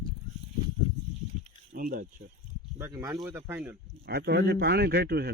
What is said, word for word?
અંદાજ છે, બાકી માંડવું તો ફાઇનલ. આ તો હજી પાણી ઘટ્યું છે.